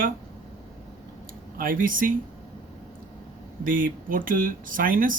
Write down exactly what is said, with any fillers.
I V C, the portal sinus,